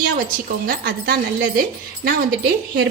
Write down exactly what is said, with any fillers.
வச்சுக்கோங்க, அதுதான் நல்லது. நான் வந்துட்டு ஹெர்பல்